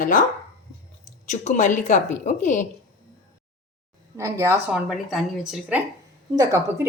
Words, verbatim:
நல்லா சுக்கு மல்லி காப்பி. ஓகே, நான் கேஸ் ஆன் பண்ணி தண்ணி வச்சுருக்கிறேன். இந்த கப்புக்கு